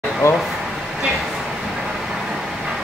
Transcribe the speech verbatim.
off.